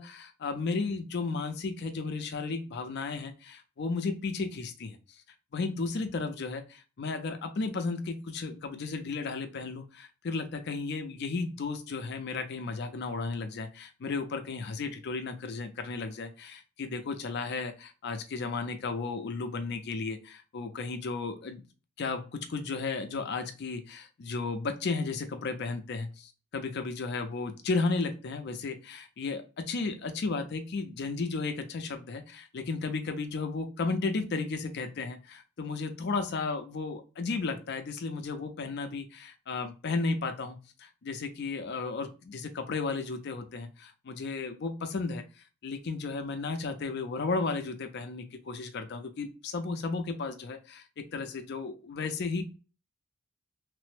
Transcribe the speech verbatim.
अ, मेरी जो मानसिक है, जो मेरी शारीरिक भावनाएँ हैं, वो मुझे पीछे खींचती हैं। वहीं दूसरी तरफ जो है, मैं अगर अपनी पसंद के कुछ कब जैसे ढीले-ढाले पहन लूँ, फिर लगता है कहीं ये यही दोस्त जो है मेरा कहीं मज़ाक ना उड़ाने लग जाए, मेरे ऊपर कहीं हँसी-ठिठोली ना कर जाए करने लग जाए, कि देखो चला है आज के ज़माने का वो उल्लू बनने के लिए। वो कहीं जो अ, क्या कुछ-कुछ जो है, जो आज की जो बच्चे हैं जैसे कपड़े पहनते हैं, कभी-कभी जो है वो चिढ़ाने लगते हैं। वैसे ये अच्छी अच्छी बात है कि जेन ज़ी जो है एक अच्छा शब्द है, लेकिन कभी-कभी जो है वो कमेंटेटिव तरीके से कहते हैं, तो मुझे थोड़ा-सा वो अजीब लगता है, तो इसलिए मुझे वो पहनना भी अ, पहन नहीं पाता हूँ। जैसे कि अ, और जैसे कपड़े वाले जूते होते हैं, मुझे वो पसंद है, लेकिन जो है मैं ना चाहते हुए वो रबड़ वाले जूते पहनने की कोशिश करता हूँ, क्योंकि सबों सबों के पास जो है एक तरह से जो वैसे ही